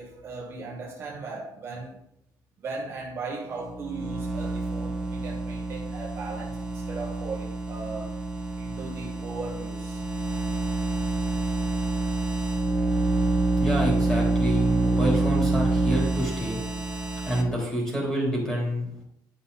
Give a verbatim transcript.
If uh, we understand where, when, when and why how to use uh, the phone, we can maintain a balance instead of falling uh, into the overuse. Yeah, exactly. Mobile phones are here to stay, and the future will depend